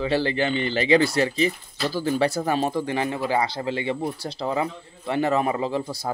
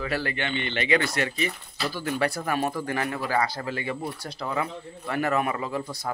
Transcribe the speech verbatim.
ওটার লেগে আমি লাইগে রয়েছি আর কি, যতদিন বাইচা থাম অতদিন আন্য করে আসাবে লেগে বহুত চেষ্টা করাম। তো অন্যরা আমার লগল্প